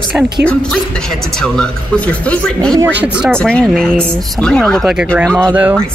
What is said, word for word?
It's kind of cute. Complete the head-to-toe look with your favorite Maybe I should start wearing these. I don't want to look like a grandma, though.